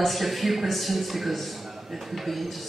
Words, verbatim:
Ask a few questions because it would be interesting.